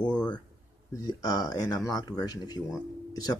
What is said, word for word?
or the, uh, an unlocked version if you want. It's up